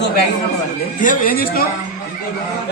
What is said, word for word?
ఏం చేసినావు?